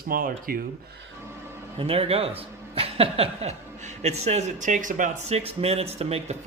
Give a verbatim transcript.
smaller cube, and there it goes. It says it takes about six minutes to make the